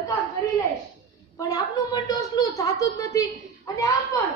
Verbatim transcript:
કામ કરી લઈશ, પણ આપનું મન ડોસલું થાતું જ નથી અને આમ પણ